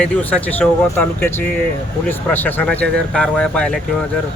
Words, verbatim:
काही दिवसाची शेवगाव तालुक्याची पोलीस प्रशासनाच्या जर कारवाया पाहिल्या किंवा जर